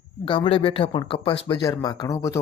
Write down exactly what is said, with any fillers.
ગામડે બેઠા પણ કપાસ બજારમાં ઘણો બધો